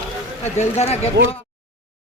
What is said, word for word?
જલદાના